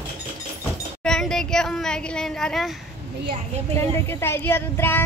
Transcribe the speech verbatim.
Friend देखिए हम Maggi लेने जा रहे हैं। भैया आ गया भैया। फ्रेंड देखिए ताई जी और रुद्रा।